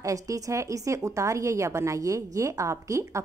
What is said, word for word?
S T है इसे उतारिए या बनाइए, ये आपकी